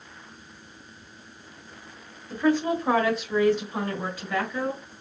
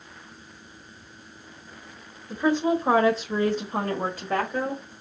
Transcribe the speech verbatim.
The principal products raised upon it were tobacco,